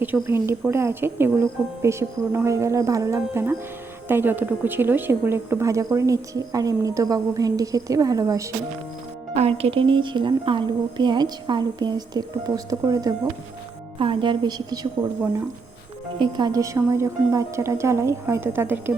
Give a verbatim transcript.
কিছু ভেন্ডি পড়ে আছে যেগুলো খুব বেশি পুরনো হয়ে গেলে আর ভালো লাগবে না, তাই যতটুকু ছিল সেগুলো একটু ভাজা করে নিচ্ছি। আর এমনিতেও বাবু ভেন্ডি খেতে ভালোবাসে। আর কেটে নিয়েছিলাম আলু ও পেঁয়াজ, আলু পেঁয়াজ দিয়ে একটু পোস্ত করে দেবো। আজ আর বেশি কিছু করব না। এই কাজের সময় যখন বাচ্চারা জ্বালায় হয়তো তাদেরকে